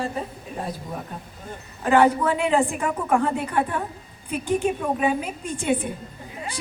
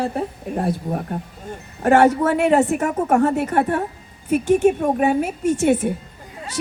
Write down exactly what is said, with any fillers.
राजबुआ का। राजबुआ ने रसिका को कहाँ देखा था? फिक्की के प्रोग्राम में पीछे से।